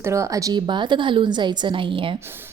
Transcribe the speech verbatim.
तर अजिबात घालून जायचं नाही आहे.